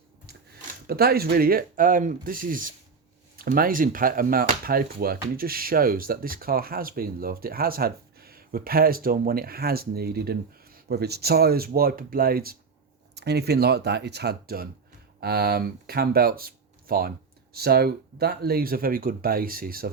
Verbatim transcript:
But that is really it. Um, this is amazing pa- amount of paperwork, and it just shows that this car has been loved. It has had repairs done when it has needed, and whether it's tyres, wiper blades, anything like that, it's had done. Um, cam belts, fine. So that leaves a very good basis of